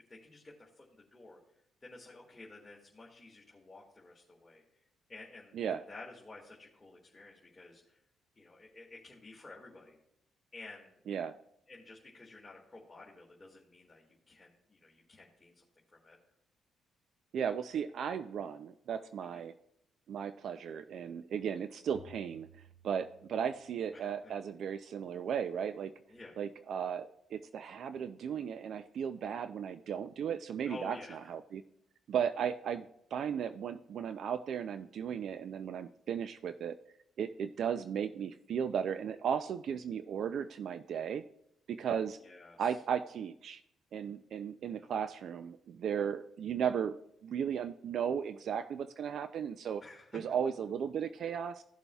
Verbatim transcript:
if they can just get their foot in the door, then it's like, okay, then, then it's much easier to walk the rest of the way. And, and yeah. that is why it's such a cool experience, because, you know, it, it can be for everybody. And yeah. and just because you're not a pro bodybuilder doesn't mean that you can't, you know, you can't gain something from it. Yeah, well, see, I run. That's my my pleasure. And again, it's still pain, but but I see it a, as a very similar way, right? Like yeah. like uh, it's the habit of doing it, and I feel bad when I don't do it. So maybe oh, that's yeah. not healthy. But I, I find that when when I'm out there and I'm doing it, and then when I'm finished with it, it it does make me feel better, and it also gives me order to my day, because yes. I I teach in in in the classroom. There you never really know exactly what's going to happen, and so there's always a little bit of chaos.